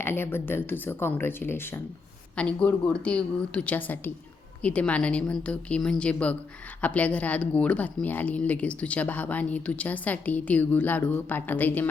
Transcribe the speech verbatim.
आल्याबद्दल तुझं कॉंग्रॅच्युलेशन आणि गोड गोड तिळगुळ तुझ्यासाठी. इथे माननी म्हणतो की म्हणजे बघ, आपल्या घरात गोड बातमी आली, लगेच तुझ्या भावाने तुझ्यासाठी तिळगुळ लाडू पाठवले. इथे